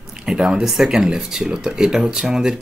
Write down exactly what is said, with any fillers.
এটা আমাদের second left ছিল। তো এটা হচ্ছে আমাদের